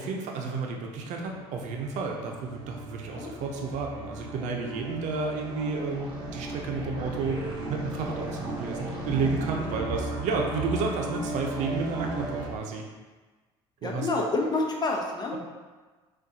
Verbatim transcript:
Auf jeden Fall, also wenn man die Möglichkeit hat, auf jeden Fall. Dafür, dafür würde ich auch sofort zu raten. Also ich beneide jeden, der irgendwie äh, die Strecke mit dem Auto, mit dem Fahrrad auslegen kann, weil das, ja, wie du gesagt hast, ne, zwei Fliegen mit einer Klappe quasi. Du Ja, hast, genau. Und macht Spaß, ne?